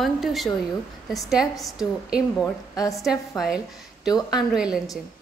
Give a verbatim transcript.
I'm going to show you the steps to import a step file to Unreal Engine.